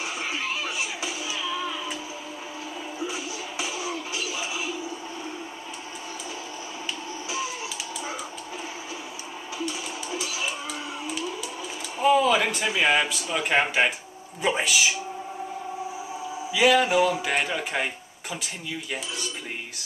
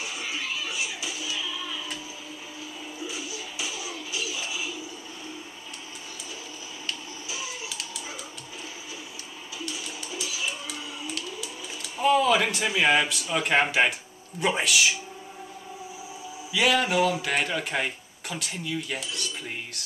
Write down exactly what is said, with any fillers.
Oh, I didn't take my herbs. Okay, I'm dead. Rubbish. Yeah, no, I'm dead. Okay. Continue, yes, please.